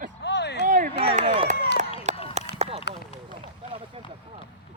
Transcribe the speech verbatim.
Oi, bello!